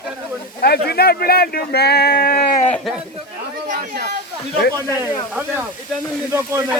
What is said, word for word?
Sina bilando me. Ito ko na. Ito nung ito ko na.